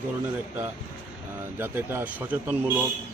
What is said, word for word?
ধরনের একটা যাতে এটা সচেতনমূলক